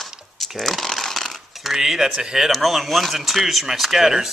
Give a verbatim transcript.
Okay. Three, that's a hit. I'm rolling ones and twos for my scatters.